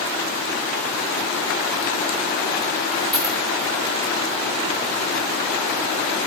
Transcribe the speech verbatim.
(no speech)